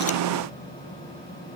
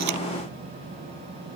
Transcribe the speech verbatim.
(no speech)